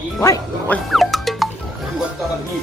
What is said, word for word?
ว้ายโอ้ย